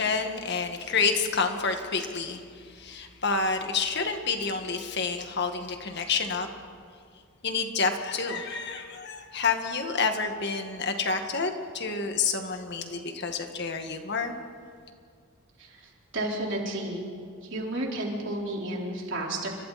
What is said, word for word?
and it creates comfort quickly. But it shouldn't be the only thing holding the connection up. You need depth too. Have you ever been attracted to someone mainly because of their humor? Definitely, humor can pull me in faster.